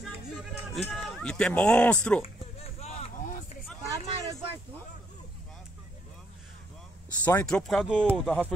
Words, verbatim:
Lipe é monstro! Monstro, esse cara é Arthur. Só entrou por causa do, da raspa.